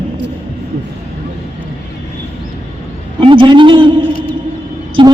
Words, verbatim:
আমি জানি না